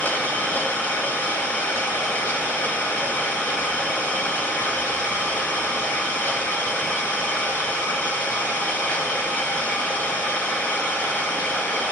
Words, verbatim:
(no speech)